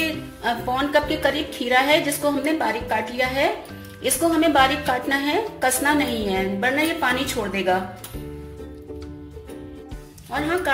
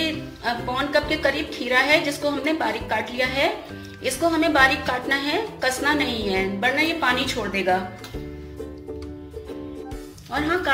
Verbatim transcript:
पौन कप के करीब खीरा है जिसको हमने बारीक काट लिया है। इसको हमें बारीक काटना है, कसना नहीं है वरना ये पानी छोड़ देगा। और हाँ